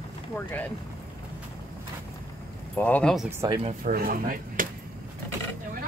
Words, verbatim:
We're good. Well, that was excitement for one night.